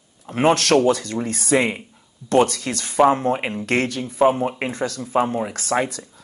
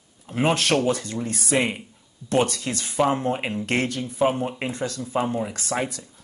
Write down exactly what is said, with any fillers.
I'm not sure what he's really saying, but he's far more engaging, far more interesting, far more exciting.